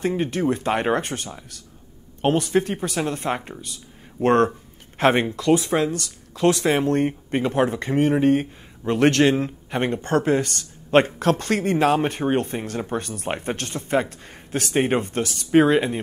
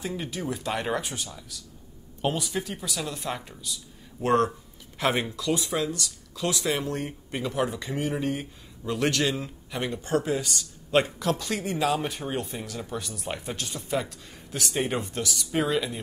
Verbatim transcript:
thing to do with diet or exercise. Almost fifty percent of the factors were having close friends, close family, being a part of a community, religion, having a purpose, like completely non-material things in a person's life that just affect the state of the spirit and the